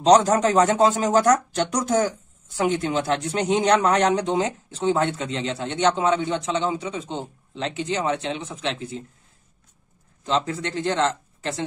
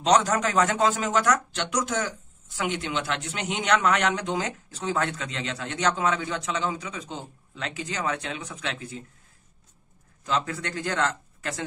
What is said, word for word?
बौद्ध धर्म का विभाजन कौन से में हुआ था? चतुर्थ संगीति में हुआ था, जिसमें हीनयान महायान में दो में इसको विभाजित कर दिया गया था। यदि आपको हमारा वीडियो अच्छा लगा हो मित्रों तो इसको लाइक कीजिए, हमारे चैनल को सब्सक्राइब कीजिए। तो आप फिर से देख लीजिए कैसे